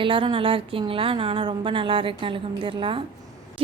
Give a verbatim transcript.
எல்லோரும் நல்லா இருக்கீங்களா? நானும் ரொம்ப நல்லா இருக்கேன், அல்ஹம்துலில்லாஹ்.